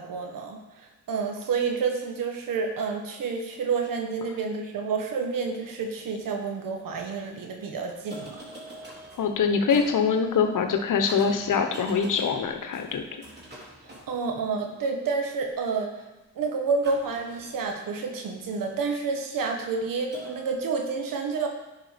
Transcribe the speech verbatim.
过呢。嗯，所以这次就是嗯去去洛杉矶那边的时候，顺便就是去一下温哥华，因为离得比较近嘛。哦，对，你可以从温哥华就开车到西雅图，然后一直往南开，对不对？哦哦，对，但是呃，那个温哥华离西雅图是挺近的，但是西雅图离那个旧金山就要